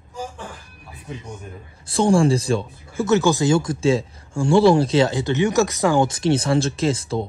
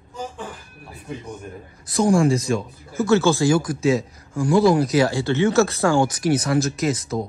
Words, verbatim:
福利厚生で。そうなんですよ。福利厚生よくて、喉のケア、えっと、龍角散を月にさんじゅっケースと、